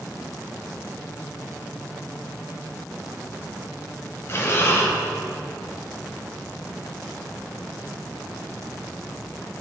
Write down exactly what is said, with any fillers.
(no speech)